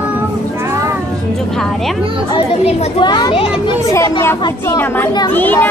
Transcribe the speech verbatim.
Giocare, dovremmo giocare insieme a Cugina Martina.